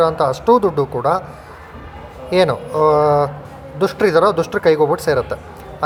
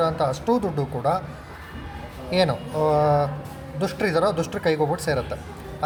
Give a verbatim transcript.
ಅಂತ ಅಷ್ಟೂ ದುಡ್ಡು ಕೂಡ ಏನು ದುಷ್ಟರಿದ್ದಾರೋ ದುಷ್ಟರ ಕೈಗೆ ಹೋಗ್ಬಿಟ್ಟು ಸೇರುತ್ತೆ.